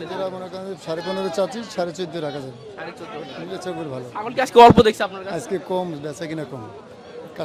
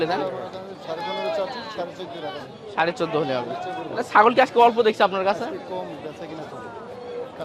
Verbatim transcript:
সাড়ে পনেরো চাচ্ছি, সাড়ে চোদ্দ রাখা যাবে। সাড়ে চোদ্দ হলে ছাগল কি আজকে অল্প দেখছি আপনার কাছে? আজকে কম, বেচা কিনা কম।